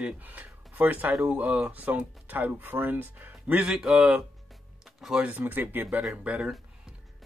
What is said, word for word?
First title, uh, song titled Friends. Music, uh, as far as this mixtape get better and better.